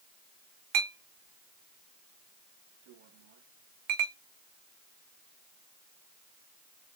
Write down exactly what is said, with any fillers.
Do one more.